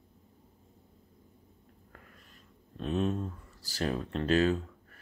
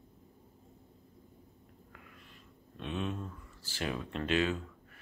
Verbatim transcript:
Ooh, let's see what we can do.